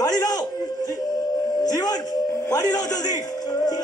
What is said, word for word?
पानी लाओ जीवन, पानी लाओ जल्दी।